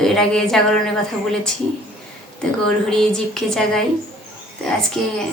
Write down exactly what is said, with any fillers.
তো এর আগে জাগরণের কথা বলেছি, তো গৌর হরিয়ে জীবকে জাগাই। তো আজকে